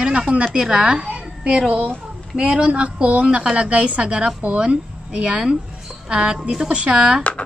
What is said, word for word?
Meron akong natira, pero meron akong nakalagay sa garapon. Ayan. At dito ko siya